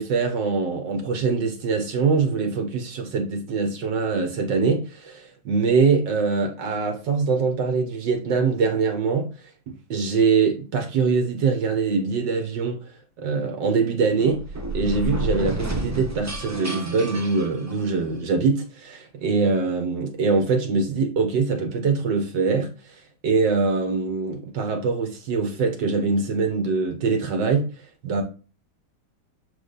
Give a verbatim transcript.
faire en, en prochaine destination. Je voulais focus sur cette destination-là euh, cette année. Mais euh, à force d'entendre parler du Vietnam dernièrement, j'ai par curiosité regardé les billets d'avion euh, en début d'année et j'ai vu que j'avais la possibilité de partir de Lisbonne, d'où euh, d'où je- j'habite. Et, euh, et en fait, je me suis dit, ok, ça peut peut-être le faire. Et euh, par rapport aussi au fait que j'avais une semaine de télétravail, bah,